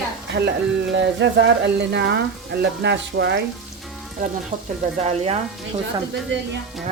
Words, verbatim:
هلا الجزر قليناه قلبناه شوي. هلا بدنا نحط البازاليا. هو سم... البازاليا